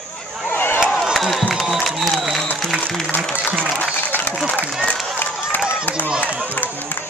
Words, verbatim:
thirty-three, Marcus Cross. Overall,